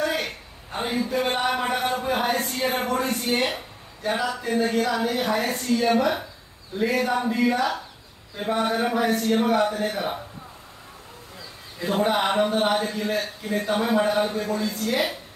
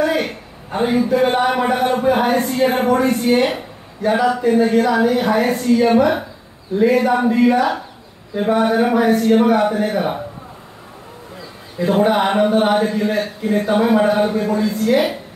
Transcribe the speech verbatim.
අර යුද්ධ වෙලාවේ මඩ කලපු හයසීයකට පොලිසියේ යටත් වෙන්න කියලා අනේ හයසීයම ලේදම් දීලා ප්‍රභාකරම් හයසීයම ඝාතනය කළා. එතකොට ආනන්ද රාජ කියන කෙනෙක් තමයි මඩ කලපු පොලිසියේ